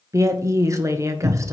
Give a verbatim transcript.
Be at ease, Lady Augusta.